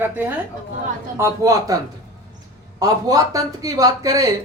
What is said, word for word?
कहते हैं अफवाह तंत्र। अफवाह तंत्र की बात करें